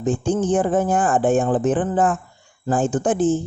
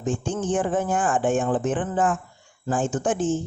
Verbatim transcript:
lebih tinggi harganya, ada yang lebih rendah. Nah itu tadi,